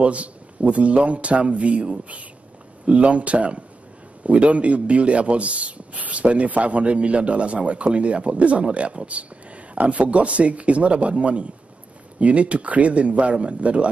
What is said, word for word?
was with long-term views. Long-term. We don't build airports spending five hundred million dollars and we're calling the airport. These are not airports. And for God's sake, it's not about money. You need to create the environment that will